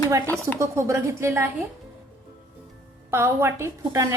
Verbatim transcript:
वाटी सुकं खोबरं घेतलेलं आहे, पाव वाटी फुटाणा